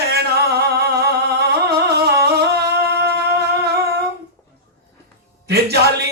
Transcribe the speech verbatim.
ਤੇ ਜਾਲੀ